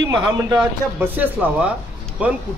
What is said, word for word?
महामंडळाच्या बसेस लावा, पण